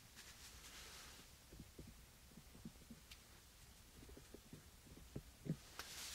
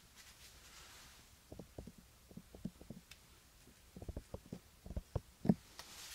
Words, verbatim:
(no speech)